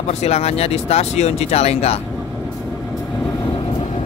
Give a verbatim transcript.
Persilangannya di stasiun Cicalengka.